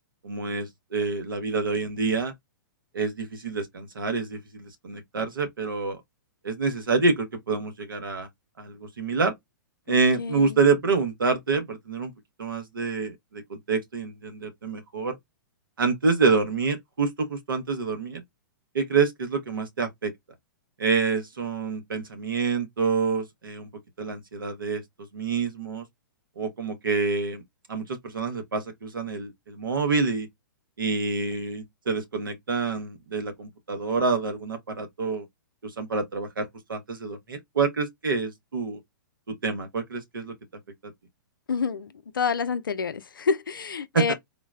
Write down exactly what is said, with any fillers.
como es, eh, la vida de hoy en día, es difícil descansar, es difícil desconectarse, pero es necesario y creo que podemos llegar a a algo similar. Eh, me Okey. gustaría preguntarte, para tener un poquito más de de contexto y entenderte mejor, antes de dormir, justo, justo antes de dormir, ¿qué crees que es lo que más te afecta? Eh, ¿son pensamientos, eh, un poquito la ansiedad de estos mismos? O como que a muchas personas les pasa que usan el el móvil y y se desconectan de la computadora o de algún aparato que usan para trabajar justo antes de dormir. ¿Cuál crees que es tu tu tema? ¿Cuál crees que es lo que te afecta a ti? Ujú, todas las anteriores. Eh